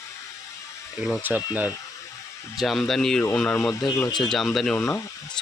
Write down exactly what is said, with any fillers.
এগুলো হচ্ছে আপনার জামদানির ওনার মধ্যে, এগুলো হচ্ছে জামদানি ওনা,